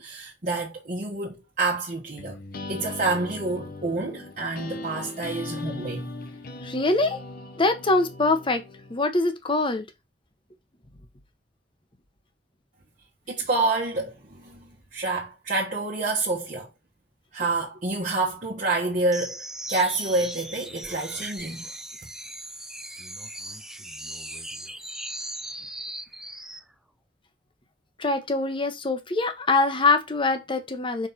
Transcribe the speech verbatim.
that you would absolutely love. It's a family o- owned and the pasta is homemade. Really? That sounds perfect. What is it called? It's called Tra- Trattoria Sofia. Ha, you have to try their Casio e Pepe. It's life changing. Trattoria Sophia? I'll have to add that to my list.